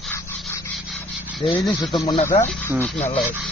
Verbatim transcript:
Daily சுத்தம் பண்ணாதான் நல்லா இருக்கும்.